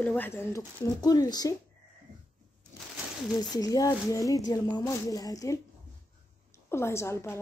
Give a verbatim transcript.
كل واحد عنده من كل شيء، ديال سيليا ديالي ديال ماما ديال عادل. الله يجعل البركه.